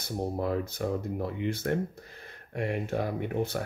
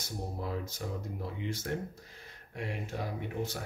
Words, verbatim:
decimal mode, so I did not use them. And um, it also